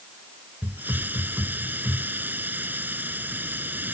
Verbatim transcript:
(no speech)